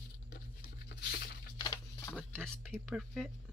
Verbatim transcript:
Would this paper fit?